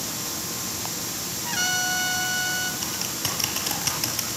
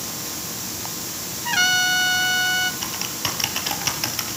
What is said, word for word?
(no speech)